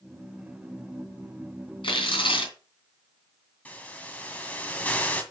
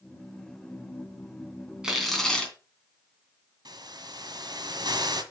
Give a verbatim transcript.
(no speech)